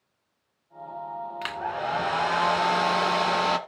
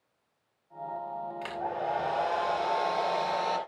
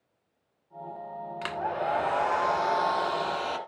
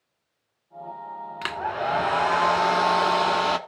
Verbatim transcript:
(no speech)